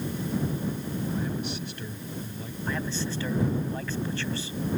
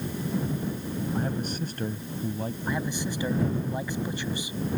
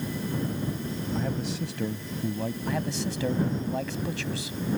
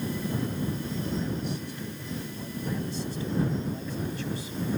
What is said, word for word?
I have a sister who likes... I have a sister who likes butchers.